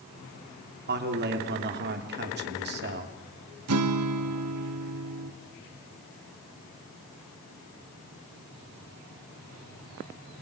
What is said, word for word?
Otto lay upon the hard couch in his cell.